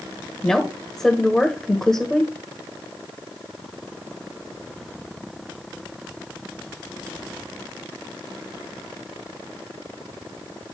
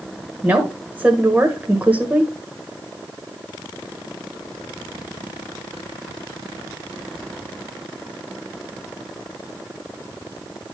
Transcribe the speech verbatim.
Nope, said the dwarf conclusively.